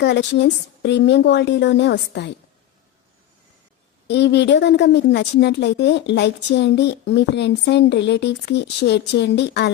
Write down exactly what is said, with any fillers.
Collections premium క్వాలిటీలోనే వస్తాయి. ఈ video కనుక మీకు నచ్చినట్లయితే లైక్ చేయండి, మీ ఫ్రెండ్స్ అండ్ రిలేటివ్స్కి షేర్ చేయండి.